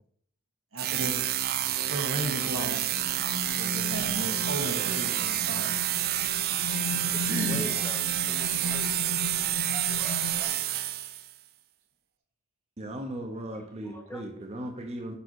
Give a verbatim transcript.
After this, her reign was lost. It was that most holy priest of Sodom. Yeah, I don't know if Rod played played because I don't think he was